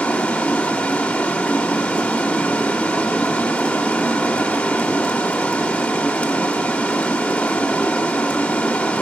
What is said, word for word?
(no speech)